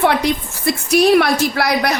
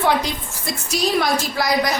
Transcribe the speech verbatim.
forty, sixteen multiplied by